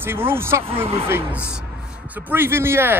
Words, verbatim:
See, we're all suffering with things. So breathe in the air.